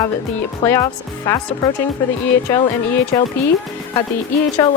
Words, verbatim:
The playoffs fast approaching for the E H L and E H L P. At the E H L